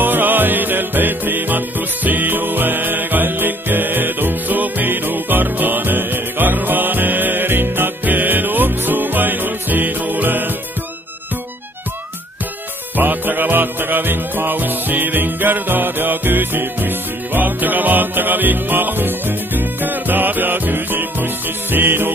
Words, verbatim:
rainel petimatus sinue kallike tuksub minu karvane, karvane rinnake tuksub ainult sinule. Vaataga, vaataga vihmaussi vingerdab ja küsib mussi, vaataga, vaataga vihmaussi vingerdab ja küsib mussi sinu.